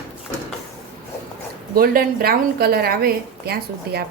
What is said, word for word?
golden brown colour આવે ત્યાં સુધી આપણે